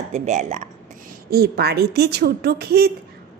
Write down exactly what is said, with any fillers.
বেলা। এ পাড়েতে ছোট ক্ষেত,